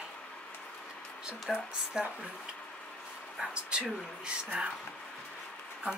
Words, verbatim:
So that's that root. That's two released now. And